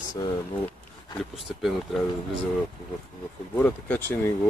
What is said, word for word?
но или постепенно трябва да влиза в, в, в отбора, така че не го